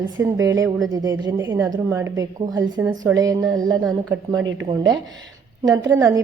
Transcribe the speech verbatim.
ಹಲಸಿನ ಬೇಳೆ ಉಳಿದಿದೆ, ಇದರಿಂದ ಏನಾದರೂ ಮಾಡಬೇಕು. ಹಲಸಿನ ಸೊಳೆಯನ್ನು ಎಲ್ಲ ನಾನು ಕಟ್ ಮಾಡಿ ಇಟ್ಕೊಂಡೆ. ನಂತರ ನಾನು